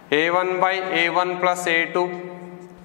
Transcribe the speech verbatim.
a one by a one plus a two